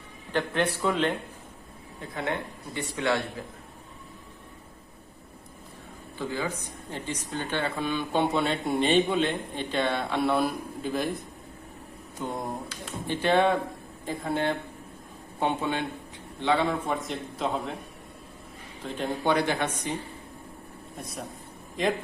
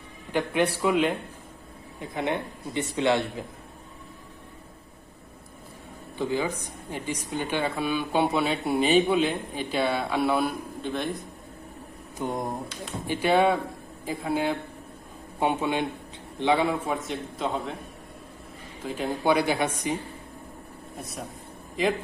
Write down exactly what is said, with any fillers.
এটা প্রেস করলে এখানে ডিসপ্লে আসবে। তো ভিউয়ার্স, এই ডিসপ্লেটা এখন কম্পোনেন্ট নেই বলে এটা আননোন ডিভাইস। তো এটা এখানে কম্পোনেন্ট লাগানোর পর চেক দিতে হবে। তো এটা আমি পরে দেখাচ্ছি। আচ্ছা, এর